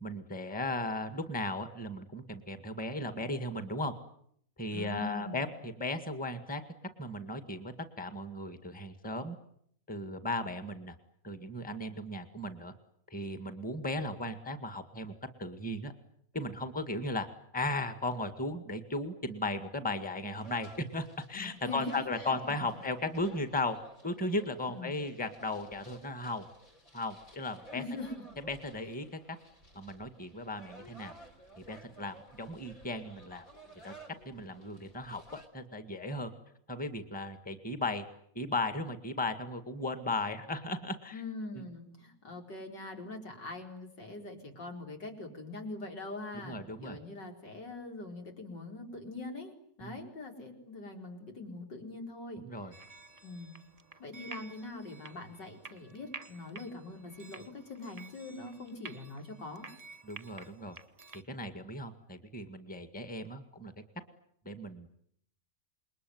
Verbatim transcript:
Mình sẽ, a, núc nào á là mình cũng kèm kèm theo bé, ý là bé đi theo mình, đúng hông? Thì, à, Ừm. bé thì bé sẽ quan sát cái cách mà mình nói chuyện với tất cả mọi người từ hàng xóm, từ ba mẹ mình nè, từ những người anh em trong nhà của mình nữa. Thì mình muốn bé là quan sát và học theo một cách tự nhiên á, chứ mình không có, kiểu như là "À, con ngồi xuống để chú trình bày một cái bài dạy ngày hôm nay." Là con sao là con phải học theo các bước như sau, bước thứ nhất là con Ừm. phải gật đầu chào thưa, nó là hông, hông, tức là bé sẽ cái bé sẽ để ý cái cách mà mình nói chuyện với ba mẹ như thế nào, thì bé sẽ làm giống y chang như mình làm, thì đó cách để mình làm gương để nó học á, nó sẽ dễ hơn so với việc là chạy chỉ bày, chỉ bài đến lúc mà chỉ bài xong rồi cũng quên bài. Ừm. Ừm, ô kê nha. Đúng là chả ai sẽ dạy trẻ con một cái cách, kiểu, cứng nhắc như vậy đâu Đúng ha. rồi, đúng Kiểu rồi. như là, sẽ dùng những cái tình huống tự nhiên ấy. Ừm. Đấy, tức là sẽ thực hành bằng những cái tình huống tự nhiên thôi. Đúng rồi. Ừm. Vậy thì làm thế nào để mà bạn dạy trẻ biết nói lời cảm ơn và xin lỗi một cách chân thành, chứ nó không chỉ là nói cho có? Đúng rồi, đúng rồi. Thì cái này bạn biết hông? Tại bởi vì mình dạy trẻ em á, cũng là cái cách để mình